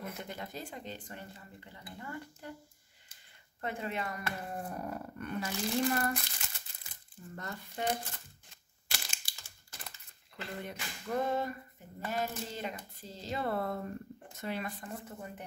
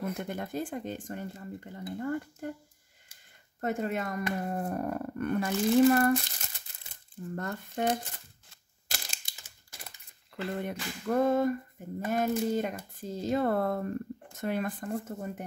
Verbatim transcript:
punte della tesa, che sono entrambi per la Nine Art. Poi troviamo una lima, un buffer, colori a go, pennelli. Ragazzi, io sono rimasta molto contenta